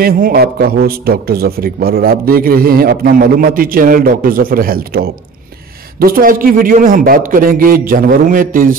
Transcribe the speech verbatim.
मैं हूं आपका होस्ट डॉक्टर जफर इकबाल और आप देख रहे हैं अपना मालूमाती channel doctor Zafar health talk. दोस्तों, आज की वीडियो में हम बात करेंगे जानवरों में तेजी